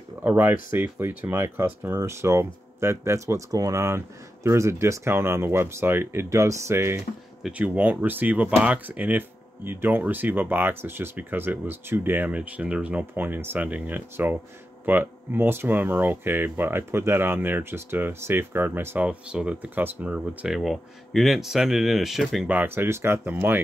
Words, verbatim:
arrive safely to my customers. So that that's what's going on. There is a discount on the website. It does say that you won't receive a box, and if you don't receive a box, it's just because it was too damaged and there's no point in sending it. So, but most of them are okay, but I put that on there just to safeguard myself, so that the customer would say, well, you didn't send it in a shipping box, I just got the mic.